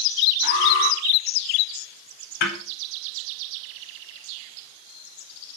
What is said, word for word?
(no speech)